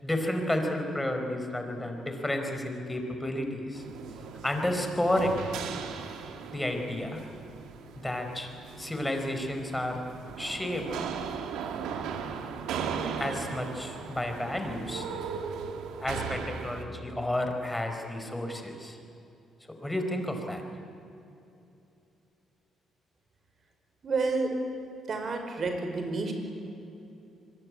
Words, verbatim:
different cultural priorities rather than differences in capabilities, underscoring the idea that civilizations are shaped as much by values as by technology or as resources. So, what do you think of that? Well, that recognition